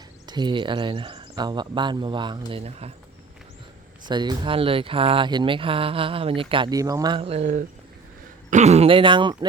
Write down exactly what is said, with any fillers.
เทอะไรนะเอาบ้านมาวางเลยนะคะสวัสดีทุกท่านเลยค่ะเห็นไหมคะบรรยากาศดีมากๆเลย ได้นั่ง